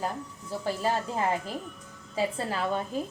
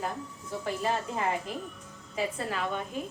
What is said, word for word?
जो पहिला अध्याय आहे त्याचं नाव आहे